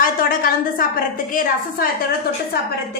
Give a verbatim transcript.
சாதத்தோட கலந்து சாப்பிட்றதுக்கு, ரச சாதத்தோட தொட்டு சாப்பிட்றதுக்கு